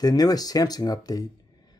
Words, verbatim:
The newest Samsung update